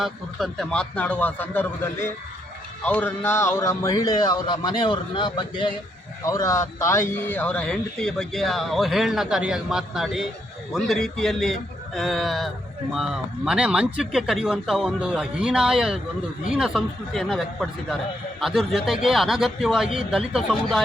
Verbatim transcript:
ಕುರಿತಂತೆ ಮಾತನಾಡುವ ಸಂದರ್ಭದಲ್ಲಿ ಅವರನ್ನು ಅವರ ಮಹಿಳೆ ಅವರ ಮನೆಯವ್ರನ್ನ ಬಗ್ಗೆ ಅವರ ತಾಯಿ ಅವರ ಹೆಂಡತಿ ಬಗ್ಗೆ ಅವಹೇಳನಕಾರಿಯಾಗಿ ಮಾತನಾಡಿ ಒಂದು ರೀತಿಯಲ್ಲಿ ಮನೆ ಮಂಚಕ್ಕೆ ಕರೆಯುವಂಥ ಒಂದು ಹೀನಾಯ ಒಂದು ಹೀನ ಸಂಸ್ಕೃತಿಯನ್ನು ವ್ಯಕ್ತಪಡಿಸಿದ್ದಾರೆ. ಅದರ ಜೊತೆಗೆ ಅನಗತ್ಯವಾಗಿ ದಲಿತ ಸಮುದಾಯ